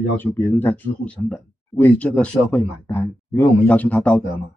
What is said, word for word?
要求别人在支付成本，为这个社会买单，因为我们要求他道德嘛。